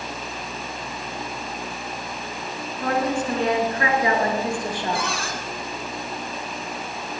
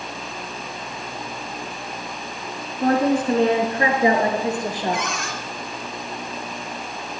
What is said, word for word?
Morgan's command cracked out like pistol shots.